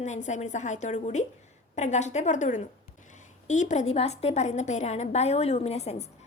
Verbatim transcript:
എന്ന എൻസൈമിൻ്റെ സഹായത്തോടു കൂടി പ്രകാശത്തെ പുറത്തുവിടുന്നു. ഈ പ്രതിഭാസത്തെ പറയുന്ന പേരാണ് ബയോലൂമിനസെൻസ്.